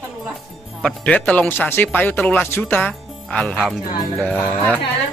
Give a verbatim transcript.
Pedet telung sasi payu telulas juta. Alhamdulillah.